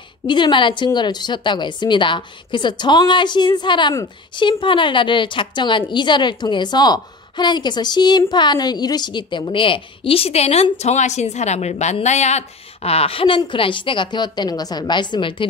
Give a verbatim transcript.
믿을 만한 증거를 주셨다고 했습니다. 그래서 정하신 사람 심판할 날을 작정한 이자를 통해서 하나님께서 심판을 이루시기 때문에 이 시대는 정하신 사람을 만나야 하는 그런 시대가 되었다는 것을 말씀을 드립니다.